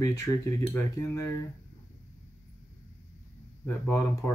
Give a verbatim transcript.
Be tricky to get back in there. That bottom part